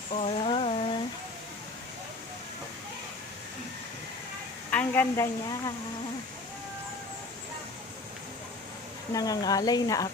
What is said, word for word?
Oh, ang ganda niya. Nangangalay na ako.